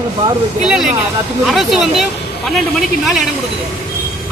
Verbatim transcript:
இல்ல இல்லைங்க, அரசு வந்து பன்னெண்டு மணிக்கு மேல இடம் கொடுக்குது.